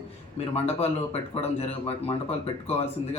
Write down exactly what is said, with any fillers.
మీరు మండపాలు పెట్టుకోవడం జరుగు మండపాలు పెట్టుకోవాల్సిందిగా